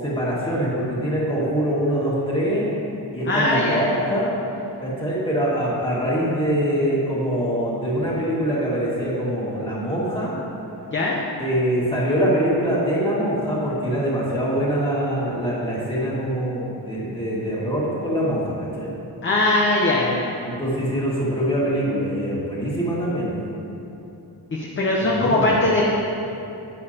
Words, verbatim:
separaciones, porque tiene Conjuro uno, dos, tres y esta es Ah, la ya. cuarta, ¿cachai? Pero a, a raíz de como de una película que aparecía como La Monja, ¿Ya? eh, salió la película de La Monja porque era demasiado buena la, la, la escena como de, de, de error con la monja, ¿cachai? Ah, ya. Entonces hicieron su propia película y es buenísima también. Y- pero son como parte del,